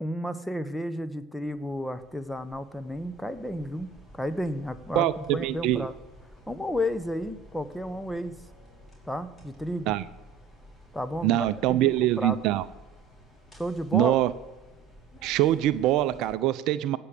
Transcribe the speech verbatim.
uma cerveja de trigo artesanal também cai bem, viu? Cai bem. Qual que você bem o prato. Uma Waze aí, qualquer uma Waze, tá? De trigo. Tá. Tá bom? Não, então beleza, então. Show de bola? No... Show de bola, cara. Gostei demais.